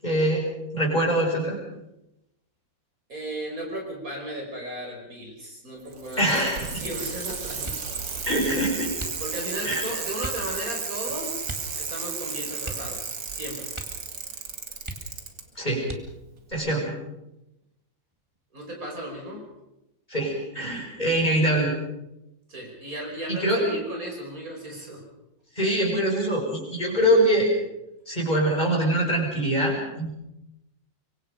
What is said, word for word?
eh, recuerdos, etcétera. Eh, no preocuparme de pagar bills, no preocuparme de pagar pensiones. Porque al final, de una u otra manera, todos estamos con bienes atrasados, siempre. Sí, es cierto. ¿No te pasa lo mismo? Sí, es inevitable. Sí, y, y, y creo que vivir con eso es muy gracioso. Sí, es muy gracioso. Y yo creo que, sí, pues es verdad, uno tiene una tranquilidad